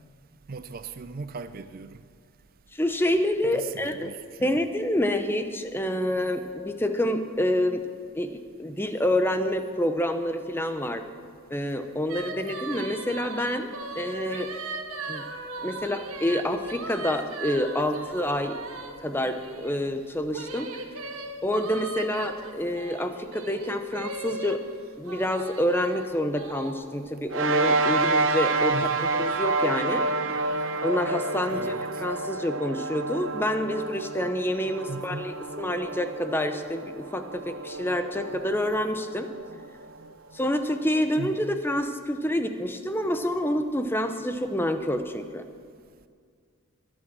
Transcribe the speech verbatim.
motivasyonumu kaybediyorum. Şu şeyleri e, denedin mi hiç? E, bir takım e, dil öğrenme programları falan var. E, onları denedin mi? Mesela ben e, mesela e, Afrika'da e, altı ay kadar e, çalıştım. Orada mesela e, Afrika'dayken Fransızca biraz öğrenmek zorunda kalmıştım tabii. Onların İngilizce ortaklıkları yok yani. Onlar hastanece Fransızca konuşuyordu. Ben mecbur işte hani yemeğimi ısmarlay ısmarlayacak kadar işte bir ufak tefek bir şeyler yapacak kadar öğrenmiştim. Sonra Türkiye'ye dönünce de Fransız kültüre gitmiştim ama sonra unuttum. Fransızca çok nankör çünkü.